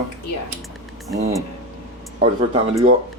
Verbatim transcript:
Yeah. Mm. Oh, the first time in New York?